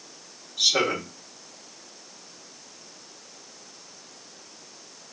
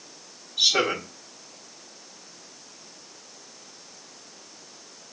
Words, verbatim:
seven.